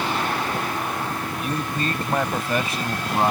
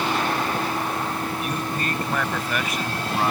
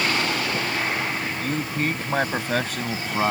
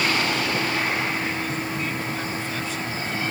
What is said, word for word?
You piqued my profession.